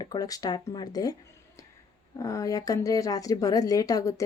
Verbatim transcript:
ಮಾಡ್ಕೊಳ್ಳೋಕೆ ಸ್ಟಾರ್ಟ್ ಮಾಡಿದೆ. ಯಾಕಂದರೆ ರಾತ್ರಿ ಬರೋದು ಲೇಟ್ ಆಗುತ್ತೆ,